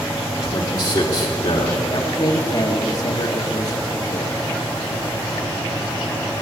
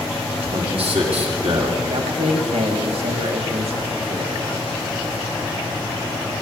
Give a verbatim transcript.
Six down. Okay, okay.